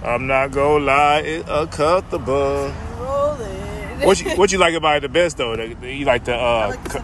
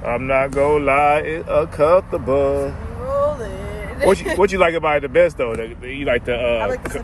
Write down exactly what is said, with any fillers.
I'm not gonna lie, it's uncomfortable. What you, what you like about it the best though? The, the, you like the uh, I like the